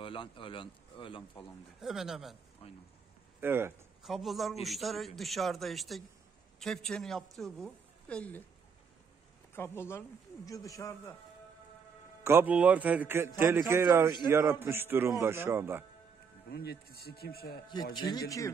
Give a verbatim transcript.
Öğlen, öğlen, öğlen falan diye. Hemen hemen. Aynen. Evet. Kablolar bir uçları iki dışarıda işte. Kepçenin yaptığı bu. Belli. Kabloların ucu dışarıda. Kablolar tehlike, tehlike yaratmış durumda orada. Şu anda. Bunun yetkisi kimse? Yetkili kim?